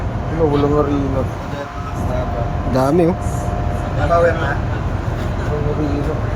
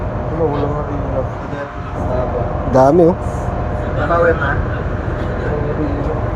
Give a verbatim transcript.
Ano, walang marino. Dami oh. Walang marino.